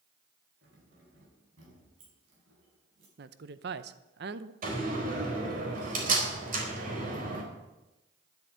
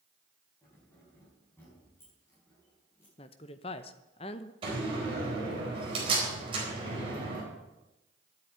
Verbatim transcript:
That's good advice. And